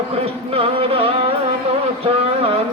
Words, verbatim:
Krishna Ram